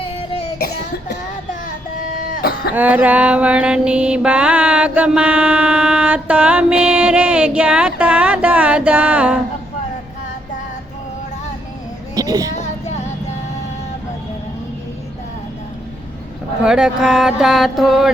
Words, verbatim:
રાવણની બાગમાં તમે રે ગયા તા દાદા. ફળ ખાધા થોડા